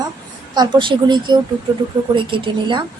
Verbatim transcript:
তারপর সেগুলিকেও টুকরো টুকরো করে কেটে নিলাম।